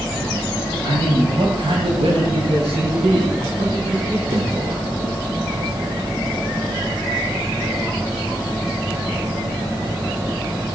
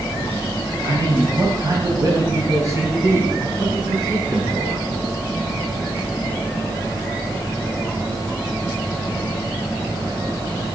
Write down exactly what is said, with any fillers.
I mean, what kind of weather you have seen today? What is your difference?